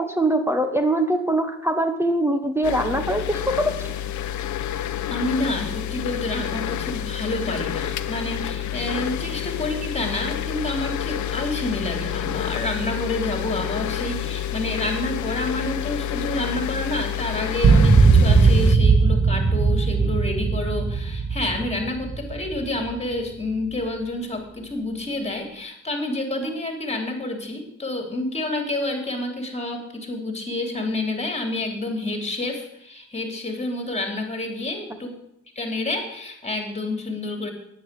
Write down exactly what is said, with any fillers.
পছন্দ করো, এর মধ্যে কোনো খাবার কি নিজে রান্না করার চেষ্টা করো? আমি না সত্যি বলতে রান্নাটা খুব ভালো পারি না। মানে আহ, চেষ্টা করি কি তা না, কিন্তু আমার ঠিক আলসেমি লাগে। আমার রান্নাঘরে যাব, আমার সেই মানে রান্না করা মানে তো শুধু রান্না করা না, তার আগে অনেক কিছু আছে, সেইগুলো কাটো, সেগুলো রেডি করো। হ্যাঁ, আমি রান্না করতে পারি যদি আমাকে উম, কেউ একজন সব কিছু গুছিয়ে দেয়। তো আমি যে কদিনই আর কি রান্না করেছি, তো উম, কেউ না কেউ আর কি আমাকে সব কিছু গুছিয়ে সামনে এনে দেয়। আমি একদম হেড শেফ, হেড শেফের মতো রান্নাঘরে গিয়ে একটু এটা নেড়ে একদম সুন্দর করে